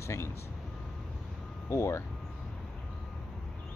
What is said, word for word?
chains. Or